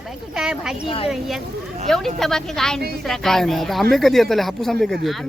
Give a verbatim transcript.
बाकी काय भाजी एवढी थबाकी काय नाही दुसरा काय नाही. आता आंबे कधी येतले? हापूस आंबे कधी येतले?